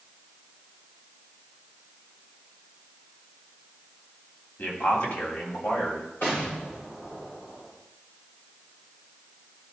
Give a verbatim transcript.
The apothecary inquired.